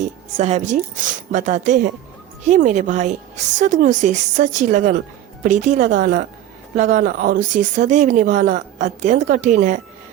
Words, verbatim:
साहब जी बताते हैं, हे मेरे भाई, सदगुरु से सच्ची लगन प्रीति लगाना लगाना और उसे सदैव निभाना अत्यंत कठिन है।